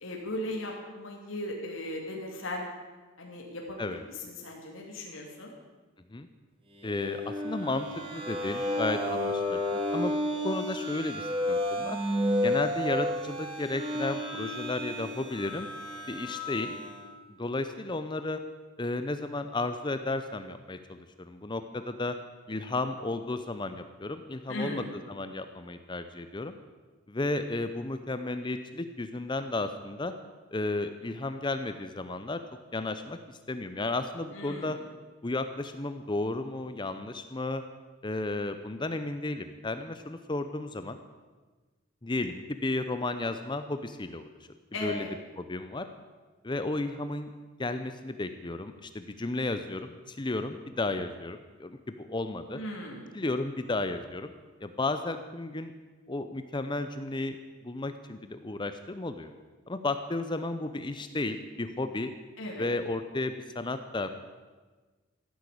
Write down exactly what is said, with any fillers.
Eee, böyle yapmayı, eee, denesen, hani, yapabilir Evet. misin sence? Ne düşünüyorsun? Hı hı. Eee, aslında mantıklı dediğin, gayet anlaşılabilir ama bu konuda şöyle bir sıkıntım var. Genelde yaratıcılık gerektiren projeler ya da hobilerim bir iş değil. Dolayısıyla onları, eee, ne zaman arzu edersem yapmaya çalışıyorum. Bu noktada da ilham olduğu zaman yapıyorum. İlham olmadığı Hımm. zaman yapmamayı tercih ediyorum ve, eee, bu mükemmeliyetçilik yüzünden de aslında, eee, ilham gelmediği zamanlar çok yanaşmak istemiyorum. Yani, aslında bu konuda Hımm. bu yaklaşımım doğru mu, yanlış mı, eee, bundan emin değilim. Kendime şunu sorduğum zaman, diyelim ki bir roman yazma hobisiyle uğraşıyorum ki böyle de bir Evet. hobim var ve o ilhamın gelmesini bekliyorum. İşte, bir cümle yazıyorum, siliyorum, bir daha yazıyorum. Diyorum ki bu olmadı. Hımm. Siliyorum, bir daha yazıyorum. Ya, bazen tüm gün o mükemmel cümleyi bulmak için bile uğraştığım oluyor. Ama baktığın zaman bu bir iş değil, bir hobi ve Evet. ortaya bir sanat da